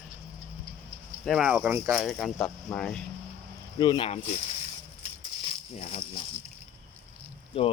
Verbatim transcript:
ได้มาออกกำลังกายในการตัดไม้ดูน้ำสิเนี่ยครับน้ำ